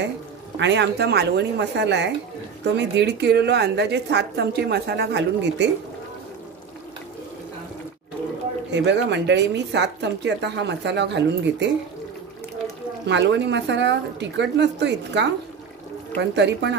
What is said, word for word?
आणि आमचा मालवणी मसाला आहे तो मी दीड किलो अंदाजे सात चमचे मसाला घालून घेते। हे बघा मंडळी, मी सात चमचे आता हा मसाला घालून घेते। मालवणी मसाला तिखट नसतो इतका, पण तरी पण